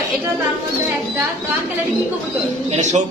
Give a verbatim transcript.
এটা তার মধ্যে একটা তো আঙ্কেল এটা কি কবুতর? এটা